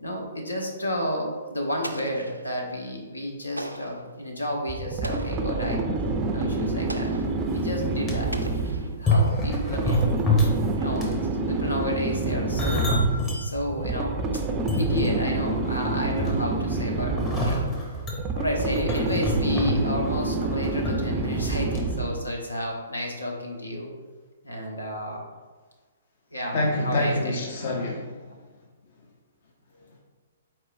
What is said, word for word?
No, it's just uh, the one word that we we just uh, in a job we just say okay go right, no issues like that. We just did that. How people, you know, people nowadays they are so so you know picky, and I know I, I don't know how to say, but what I say. Anyways, we almost completed the ten minutes. I think so. So it's uh, nice talking to you, and uh, yeah, Thank you. have a Thank nice you, day. mister Savio.